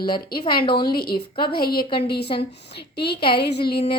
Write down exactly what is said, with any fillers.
If and only if. कब है ये कंडीशन? T carries linear